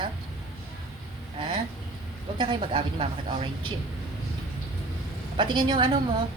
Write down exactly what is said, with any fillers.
Ha? Huwag na kayo mag-awit ni mama at orange. Patingin yung ano mo.